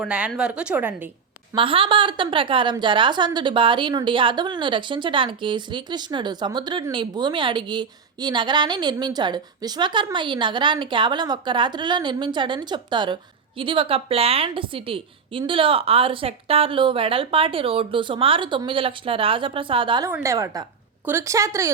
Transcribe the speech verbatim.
End వరకు చూడండి. మహాభారతం ప్రకారం జరాసంధుడి భార్య నుండి యాదవులను రక్షించడానికి శ్రీకృష్ణుడు సముద్రుడిని భూమి అడిగి ఈ నగరాన్ని నిర్మించాడు. విశ్వకర్మ ఈ నగరాన్ని కేవలం ఒక్క రాత్రిలో నిర్మించాడని చెప్తారు. ఇది ఒక ప్లాండ్ సిటీ. ఇందులో ఆరు సెక్టార్లు, వెడల్పాటి రోడ్లు, సుమారు తొమ్మిది లక్షల రాజప్రసాదాలు ఉండేవట. కురుక్షేత్ర